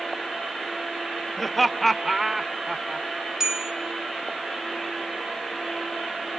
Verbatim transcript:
Ha ha ha ha ha!